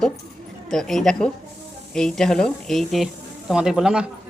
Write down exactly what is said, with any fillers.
তো এই দেখো এইটা হলো এই যে তোমাদের বললাম না